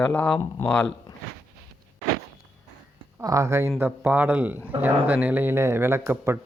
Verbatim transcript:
விளலாமால். ஆக இந்த பாடல் எந்த நிலையிலே விளக்கப்பட்டு